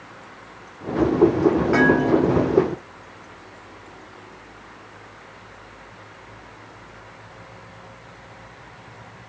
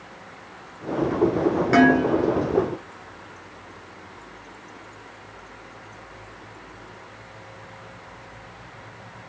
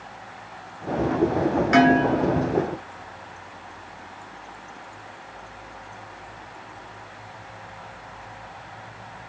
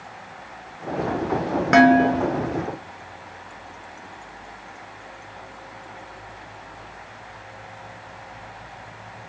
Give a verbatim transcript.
(no speech)